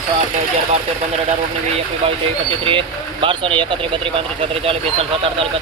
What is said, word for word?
આઠ બે અગિયાર બાર તેર પંદર અઢાર ઓગણીસ વીસ એકવીસ બાવીસ ત્રેવીસ પચીસ ત્રીસ બારસો ને એકત્રીસ બત્રીસ પાંત્રીસ છત્રીસ ચાલીસ પિસ્તાલીસ સત્તર અડતાલીસ